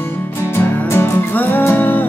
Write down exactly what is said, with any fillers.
(no speech)